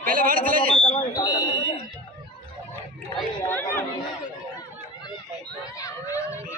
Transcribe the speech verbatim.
पहले बाहर चले जाइए।